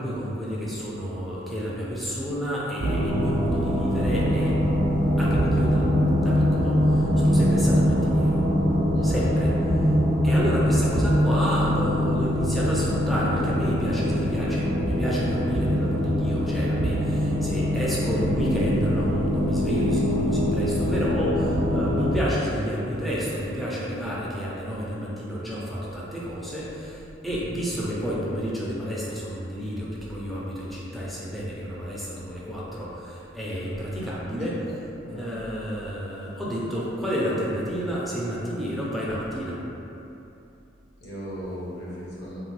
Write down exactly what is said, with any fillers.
con quelle che sono che è la mia persona e il mio modo di vivere e anche perché io da, da piccolo sono sempre stato mattiniero, sempre. E allora questa cosa qua l'ho iniziato a sfruttare perché a me piace, mi piace, mi piace dormire, per l'amor di Dio, cioè a me se esco un weekend non, non mi sveglio di sicuro così presto, però uh, mi piace svegliarmi presto, mi piace arrivare che alle nove del mattino ho già fatto tante cose e visto che poi il pomeriggio le palestre sono un delirio perché poi io abito in città e sai bene che una palestra dopo le quattro è impraticabile, eh, ho detto qual è l'alternativa? Sei mattiniero, vai la mattina. Io